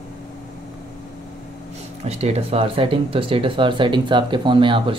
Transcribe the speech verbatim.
status bar setting, तो status bar settings आपके phone में यहाँ पर